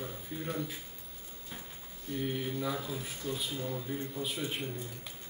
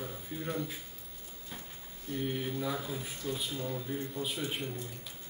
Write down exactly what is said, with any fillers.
parafiran i nakon što smo bili posvećeni